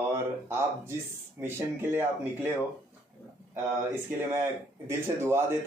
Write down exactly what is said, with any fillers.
और आप जिस मिशन के लिए आप निकले हो, इसके लिए मैं दिल से दुआ देता